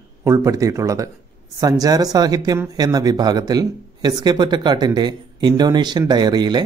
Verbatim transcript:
ഉൾപ്പെടുത്തിയിട്ടുള്ളത്. സഞ്ചാര സാഹിത്യം എന്ന വിഭാഗത്തിൽ എസ് കെ പൊറ്റക്കാട്ടിന്റെ ഇന്തോനേഷ്യൻ ഡയറിയിലെ